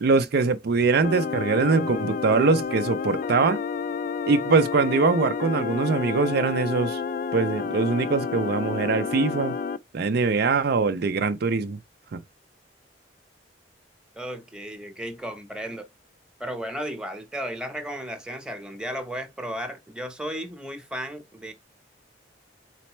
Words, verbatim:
los que se pudieran descargar en el computador, los que soportaba. Y pues cuando iba a jugar con algunos amigos eran esos, pues eh, los únicos que jugamos era el FIFA, la N B A o el de Gran Turismo. Ajá. Ok, ok, comprendo. Pero bueno, de igual te doy la recomendación si algún día lo puedes probar. Yo soy muy fan de